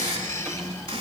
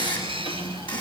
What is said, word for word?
(no speech)